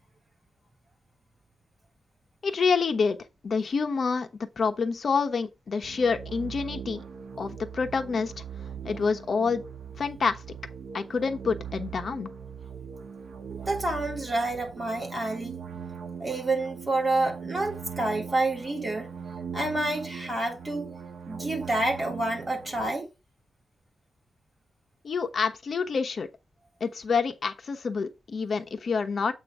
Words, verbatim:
It really did. The humor, the problem solving, the sheer ingenuity of the protagonist, it was all fantastic. I couldn't put it down. That sounds right up my alley. Even for a non sci fi reader, I might have to give that one a try. You absolutely should. It's very accessible, even if you are not